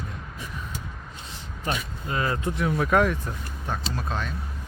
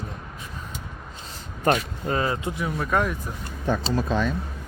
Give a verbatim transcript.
Так, е, тут він вмикається. Так, вмикаємо.